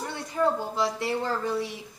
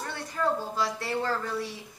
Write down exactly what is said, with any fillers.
really terrible, but they were really